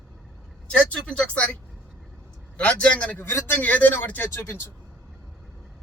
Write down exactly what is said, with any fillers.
చేసి చూపించు ఒకసారి. రాజ్యాంగానికి విరుద్ధంగా ఏదైనా ఒకటి చేసి చూపించు.